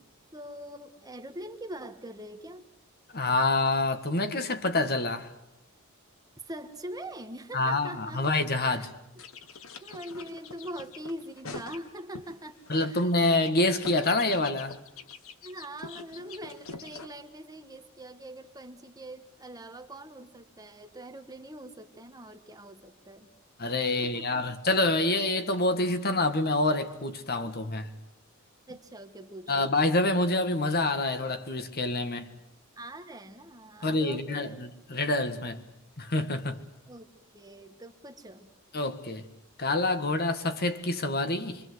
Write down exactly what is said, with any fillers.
तो एरोप्लेन की बात कर रहे हैं क्या? हाँ, तुम्हें कैसे पता चला? सच में? हाँ, हवाई जहाज। अरे ये तो बहुत ही इजी था। मतलब तुमने गेस किया था ना ये वाला। हाँ मतलब मैंने तो एक लाइन में से ही गेस किया कि अगर पंछी के अलावा कौन उड़ सकता है तो एरोप्लेन ही हो सकता है ना, और क्या हो सकता है। अरे यार चलो, ये ये तो बहुत इजी था ना। अभी मैं और एक पूछता हूँ तुम्हें। अच्छा ओके, पूछो। बाय द वे, मुझे अभी मजा आ रहा है थोड़ा क्विज खेलने में। आ रहा है ना, सॉरी, तो फिर रिडल्स में। ओके तो पूछो। ओके। काला घोड़ा सफेद की सवारी,